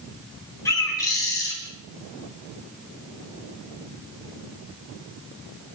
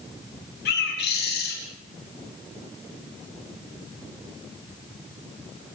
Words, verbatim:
(no speech)